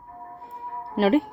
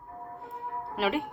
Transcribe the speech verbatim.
ನೋಡಿ